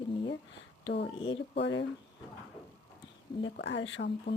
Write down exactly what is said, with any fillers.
নিয়ে। তো এরপরে দেখো আর সম্পূর্ণ